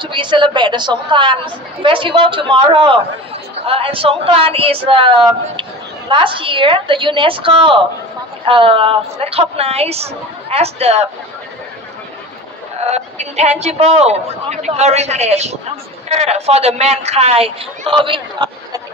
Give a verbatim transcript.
We celebrate the Songkran festival tomorrow, uh, and Songkran is uh, last year the UNESCO uh, recognized as the uh, intangible heritage for the mankind. So we